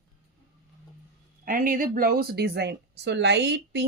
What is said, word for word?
And this blouse design. So light pink